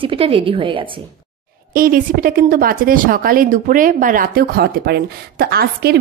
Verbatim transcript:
রেসিপিটা রেডি হয়ে গেছে। এই রেসিপিটা কিন্তু বাচ্চাদের সকালে, দুপুরে বা রাতেও খাওয়াতে পারেন। তো আজকের